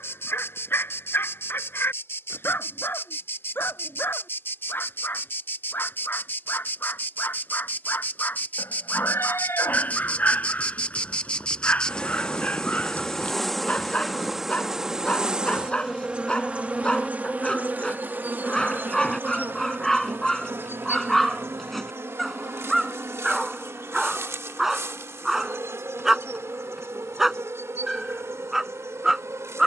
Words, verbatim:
(no speech)